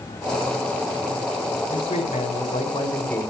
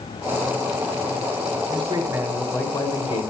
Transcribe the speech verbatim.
This street man was likewise engaged